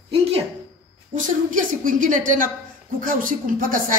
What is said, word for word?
Ingia. Usirudie siku nyingine tena kukaa usiku mpaka saa